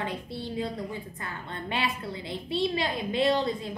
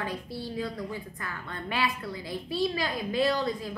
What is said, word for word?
a female, the wintertime, uh, masculine. A female and male is in